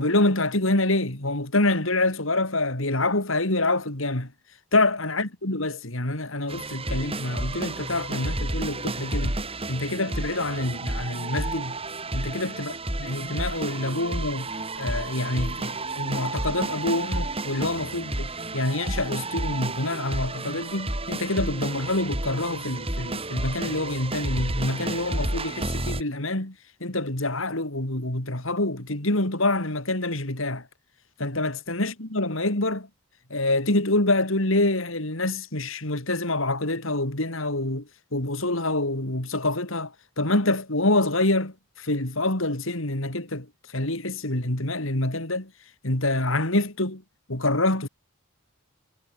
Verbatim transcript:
بيقول لهم انتوا هتيجوا هنا ليه؟ هو مقتنع ان دول عيال صغيره فبيلعبوا، فهيجوا يلعبوا في الجامع. طبعا انا عايز اقول له بس يعني انا انا وقفت اتكلمت معاه قلت له انت تعرف لما انت تقول للطفل كده انت كده بتبعده عن ال- عن المسجد، انت كده بتبقى انتمائه لابوه وامه، آه، يعني معتقدات ابوه وامه واللي هو المفروض يعني ينشأ وسطهم بناء على المعتقدات دي، انت كده بتدمرها له وبتكرهه في ال- في ال- في المكان اللي هو بينتمي ليه، المكان اللي هو المفروض يحس فيه بالامان. انت بتزعق له وب- وبترهبه وبتدي له انطباع ان المكان ده مش بتاعك. فانت ما تستناش منه لما يكبر آه، تيجي تقول بقى تقول ليه الناس مش ملتزمة بعقيدتها وبدينها و- وبأصولها وبثقافتها. طب ما انت في- وهو صغير في في افضل سن انك انت تخليه يحس بالانتماء للمكان ده، انت عنفته وكرهته.